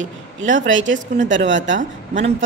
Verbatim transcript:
ఇలా ఫ్రై చేసుకున్న తర్వాత మనం